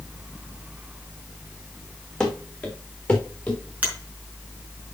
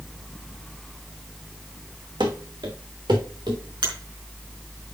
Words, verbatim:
(no speech)